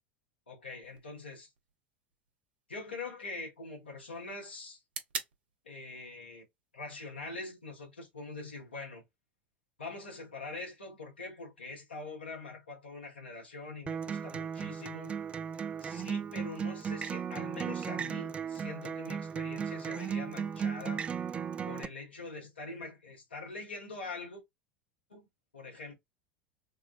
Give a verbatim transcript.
Ok, entonces, yo creo que como personas eh, racionales, nosotros podemos decir, bueno, vamos a separar esto. ¿Por qué? Porque esta obra marcó a toda una generación y me gusta muchísimo. Sí, pero no sé si, al menos a mí, siento que mi experiencia se vería manchada por el hecho de estar, estar leyendo algo, por ejemplo.